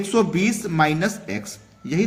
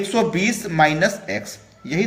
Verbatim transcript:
एक सौ बीस माइनस एक्स, यही